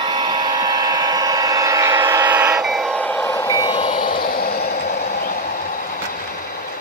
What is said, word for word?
(no speech)